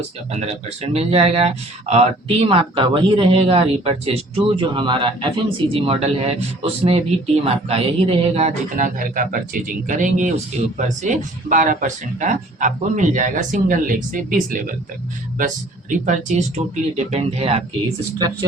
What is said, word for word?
उसका पंद्रह परसेंट मिल जाएगा। और टीम आपका वही रहेगा, रीपरचेज टू जो हमारा एफएमसीजी मॉडल है उसमें भी टीम आपका यही रहेगा, जितना घर का परचेजिंग करेंगे उसके ऊपर से बारह परसेंट का आपको मिल जाएगा, सिंगल लेग से बीस लेवल तक। बस रीपरचेज टोटली डिपेंड है आपके इस स्ट्रक्चर